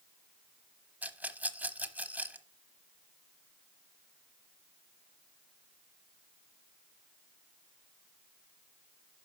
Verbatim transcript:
(no speech)